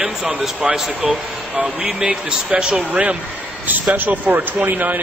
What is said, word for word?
rims on this bicycle. Uh, we make the special rim special for a twenty-nine